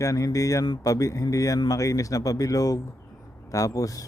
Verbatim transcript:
Yan, hindi yan pabi, hindi yan makinis na pabilog. Tapos